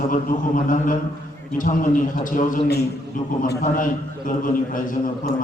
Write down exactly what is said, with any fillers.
जोबोद दुखु मोननांदों बिथांमोननि खाथियाव जोंनि दुखु मोनफानाय गोरबोनिफ्राय जोङो फोरमाय